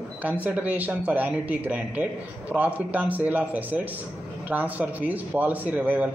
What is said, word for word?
consideration for annuity granted, profit on sale of assets, transfer fees, policy revival